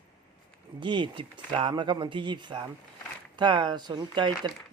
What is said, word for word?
ยี่สิบสามนะครับวันที่ยี่สิบสามถ้าสนใจจะ